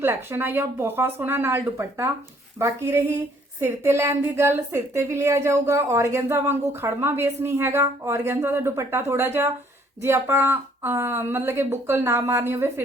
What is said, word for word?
Collection ਆਈ ਆ, ਬਹੁਤ ਸੋਹਣਾ ਨਾਲ ਦੁਪੱਟਾ। ਬਾਕੀ ਰਹੀ ਸਿਰ ਤੇ ਲੈਣ ਦੀ ਗੱਲ, ਸਿਰ ਤੇ ਵੀ ਲਿਆ ਜਾਊਗਾ। ਔਰਗੈਂਜ਼ਾ ਵਾਂਗੂ ਖੜਮਾ ਬੇਸ ਨਹੀਂ ਹੈਗਾ। ਔਰਗੈਂਜ਼ਾ ਦਾ ਦੁਪੱਟਾ ਥੋੜਾ ਜਿਹਾ ਜੇ ਆਪਾਂ ਮਤਲਬ ਕਿ ਬੁੱਕਲ ਨਾ ਮਾਰਨੀ ਹੋਵੇ